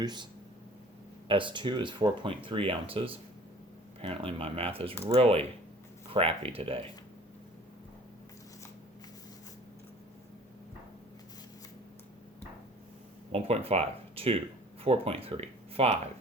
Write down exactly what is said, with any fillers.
juice. S two is four point three ounces. Apparently my math is really crappy today. one point five, two, four point three, five,